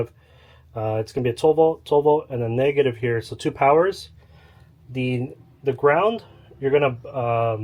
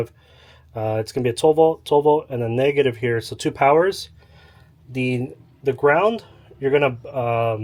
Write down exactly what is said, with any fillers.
Uh, it's going to be a twelve volt, twelve volt, and a negative here. So two powers. The the ground, you're going to um,